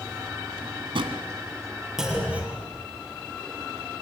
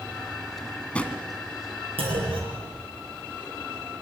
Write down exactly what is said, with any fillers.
(no speech)